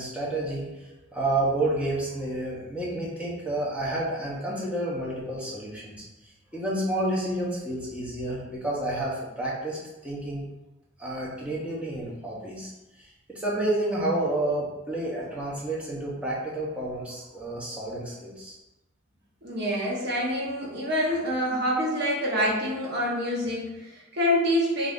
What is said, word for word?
strategy uh, board games may- make me think uh, ahead and consider multiple solutions. Even small decisions feels easier because I have practiced thinking uh, creatively in hobbies. It's amazing how uh, play translates into practical problems uh, solving skills. Yes, and in even uh, hobbies like writing or music can teach